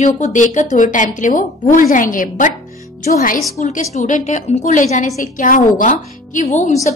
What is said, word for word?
Video को देखकर थोड़े टाइम के लिए वो भूल जाएंगे। बट जो हाई स्कूल के स्टूडेंट है उनको ले जाने से क्या होगा कि वो उन सब